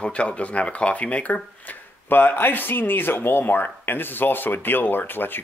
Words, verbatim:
hotel doesn't have a coffee maker. But I've seen these at Walmart, and this is also a deal alert to let you